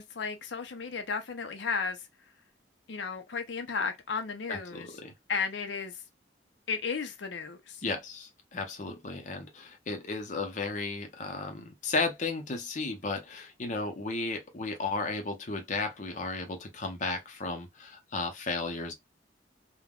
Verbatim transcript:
it's like social media definitely has, you know, quite the impact on the news. Absolutely. And it is, it is the news. Yes, absolutely. And it is a very um, sad thing to see, but, you know, we we are able to adapt. We are able to come back from uh, failures